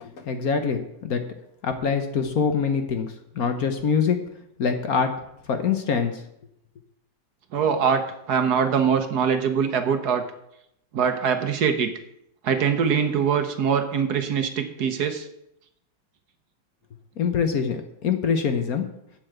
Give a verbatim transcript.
Exactly, that applies to so many things, not just music, like art, for instance. Oh, art. I am not the most knowledgeable about art, but I appreciate it. I tend to lean towards more impressionistic pieces. Impressionism, Impressionism